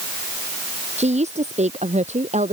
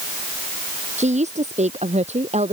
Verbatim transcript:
She used to speak of her two elder